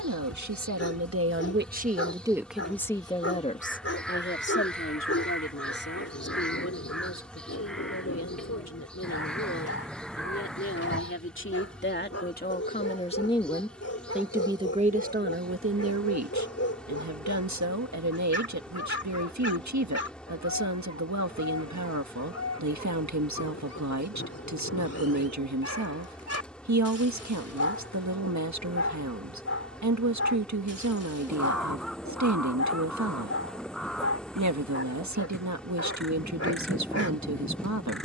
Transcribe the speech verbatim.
No, she said on the day on which she and the Duke had received their letters. I have sometimes regarded myself as being one of the most peculiarly unfortunate men in the world, and yet now I have achieved that which all commoners in England think to be the greatest honor within their reach, and have done so at an age at which very few achieve it. But the sons of the wealthy and the powerful, they found himself obliged to snub the Major himself. He always countenanced the little master of hounds, and was true to his own idea of standing to a fellow. Nevertheless, he did not wish to introduce his friend to his father,